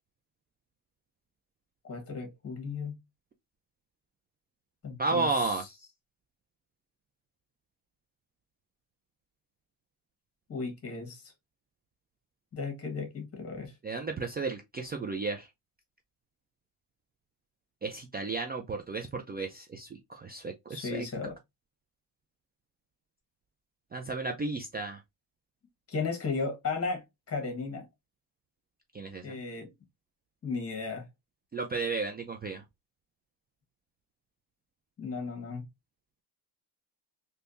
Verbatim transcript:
cuatro de julio. ¡Vamos! Uy, ¿qué es? De, de aquí, pero a ver. ¿De dónde procede el queso gruyère? ¿Es italiano, portugués, portugués? Es sueco, es sueco, es sueco. Lánzame una pista. ¿Quién escribió Ana Karenina? ¿Quién es esa? Eh, ni idea. Lope de Vega, en ti confío. No, no, no.